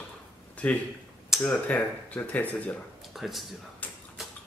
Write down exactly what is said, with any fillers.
对，这个太这太刺激了，太刺激了。